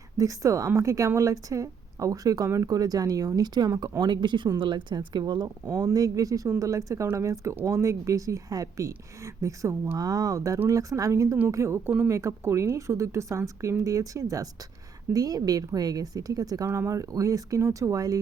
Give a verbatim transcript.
দেখছো আমাকে কেমন লাগছে? অবশ্যই কমেন্ট করে জানিও। নিশ্চয়ই আমাকে অনেক বেশি সুন্দর লাগছে আজকে, বলো অনেক বেশি সুন্দর লাগছে, কারণ আমি আজকে অনেক বেশি হ্যাপি। দেখছো ওয়াও দারুণ লাগছে না? আমি কিন্তু মুখে কোনো মেকআপ করিনি, শুধু একটু সানস্ক্রিন দিয়েছি, জাস্ট দিয়ে বের হয়ে গেছি, ঠিক আছে? কারণ আমার ওই স্কিন হচ্ছে অয়েলি